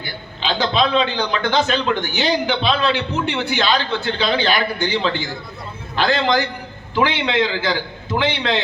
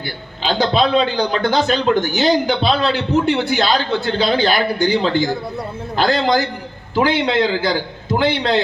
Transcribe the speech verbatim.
அந்த பால்வாடியில மட்டும்தான் செயல்படுது. ஏன் இந்த பால்வாடியை பூட்டி வச்சு யாருக்கு வச்சிருக்காங்கன்னு யாருக்கும் தெரிய மாட்டேங்குது. அதே மாதிரி துணை மேயர் இருக்காரு. துணை மேயர்